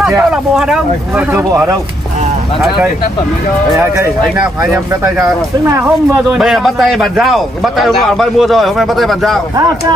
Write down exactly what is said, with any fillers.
Câu lạc bộ Hà Đông. Câu lạc bộ Hà Đông. Hai cây. Đây hai cây. Anh Nam, anh em bắt tay ra. Tức là hôm vừa rồi. Đây là bắt tay bàn giao, bắt tay đúng không? Bắt mua rồi, hôm nay bắt tay bàn giao.